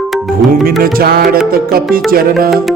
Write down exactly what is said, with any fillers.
भूमिन चारत कपि चरण